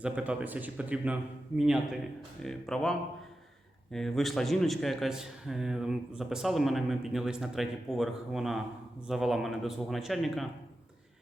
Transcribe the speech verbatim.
запитатися, чи потрібно міняти права. Вийшла жіночка якась, записали мене, ми піднялись на третій поверх, вона завела мене до свого начальника.